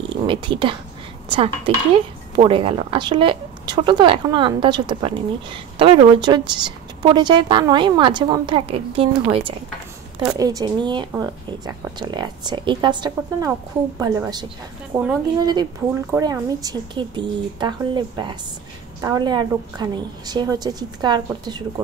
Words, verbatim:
মেথিটা ছাঁকতে গিয়ে পড়ে গেল। আসলে ছোট তো এখনো আন্দাজ হতে পারিনি, তবে রোজ রোজ পড়ে যায় তা নয়, মাঝে মধ্যে এক একদিন হয়ে যায়। তো এই যে নিয়ে ও এই চাকর চলে যাচ্ছে। এই কাজটা করতে না ও খুব ভালোবাসে। কোনো দিনও যদি ভুল করে আমি ছেঁকে দিই তাহলে ব্যাস, তাহলে আর রক্ষা নেই, সে হচ্ছে চিৎকার করতে শুরু করে।